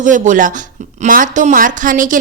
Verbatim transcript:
हुए बोला, माँ तो मार खाने के